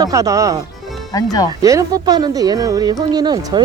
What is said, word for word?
가다. 앉아. 얘는 뽀뽀하는데 얘는 우리 흥이는 절